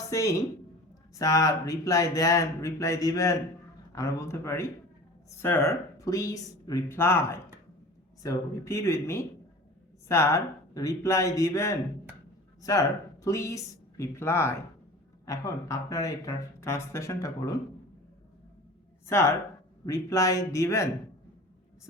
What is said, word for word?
saying sir reply দেন, reply দিবেন, আমরা বলতে পারি sir please reply. So repeat with me, sir reply দিবেন, স্যার প্লিজ রিপ্লাই। এখন আপনারা এটার ট্রান্সলেশনটা করুন, স্যার রিপ্লাই দিবেন।